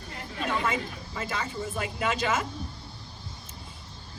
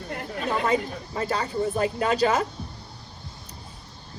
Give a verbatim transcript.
You know, my, my doctor was like, Nadja,